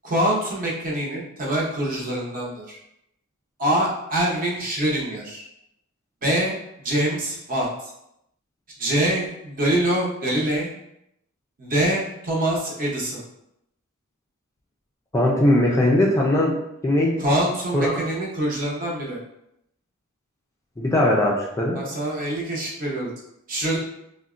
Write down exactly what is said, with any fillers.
Kuantum mekaniğinin temel kurucularındandır. A. Erwin Schrödinger, B. James Watt, C. Galileo Galilei, D. Thomas Edison. Kuantum mekaniğinde tanınan kim neydi? Kuantum mekaniğinin kurucularından biri. Bir daha ver abi şıkları. Ben sana elli kez şık veriyorum. Schrödinger